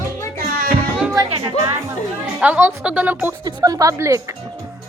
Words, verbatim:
I'm also gonna post this on public.